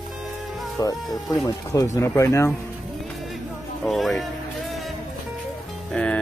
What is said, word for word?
but they're pretty much closing up right now. Oh wait, and